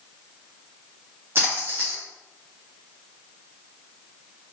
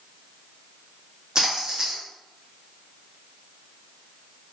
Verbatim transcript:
(no speech)